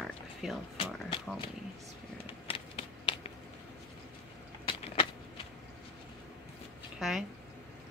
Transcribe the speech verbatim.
heart feel for Holy Spirit. Okay?